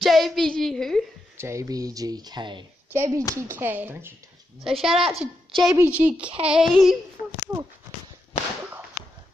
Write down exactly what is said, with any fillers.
J B G who? J B G K. J B G K. Don't you touch me. So shout out to J B G K.